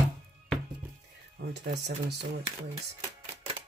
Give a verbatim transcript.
Onto that Seven of Swords, please.